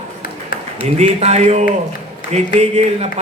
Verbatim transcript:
Hindi tayo titigil na